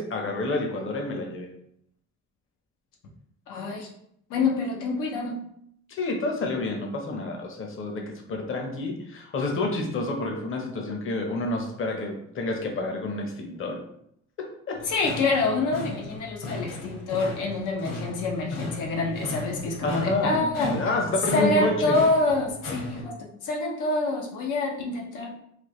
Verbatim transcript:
Agarré la licuadora y me la llevé. Ay, bueno, pero ten cuidado. Sí, todo salió bien, no pasó nada. O sea, eso de que súper tranqui. O sea, estuvo chistoso porque fue una situación que uno no se espera que tengas que apagar con un extintor. Sí, claro, uno se imagina el uso del extintor en una emergencia, emergencia grande, ¿sabes? Que es como de, Ajá. ah, Ah, se está prendiendo un salgan coche. todos, sí, justo, salgan todos, voy a intentar